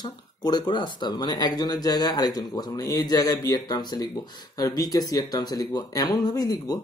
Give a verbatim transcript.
করে করে আসতে হবে, মানে একজনের জায়গায় আরেকজনকে বসাবো, মানে এই জায়গায় বি এর টার্মসে লিখবো আর বি কে সি এর টার্মসে লিখবো, এমন ভাবেই লিখবো